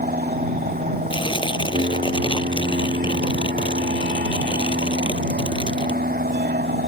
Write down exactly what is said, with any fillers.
(no speech)